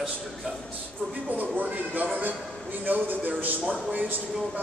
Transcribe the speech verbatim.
investor cuts. For people that work in government, we know that there are smart ways to go about